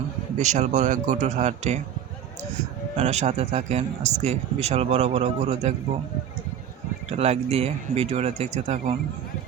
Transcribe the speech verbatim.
বিশাল বড় এক গরুর হাটে। আপনারা সাথে থাকেন, আজকে বিশাল বড় বড় গরু দেখব। একটা লাইক দিয়ে ভিডিওটা দেখতে থাকুন।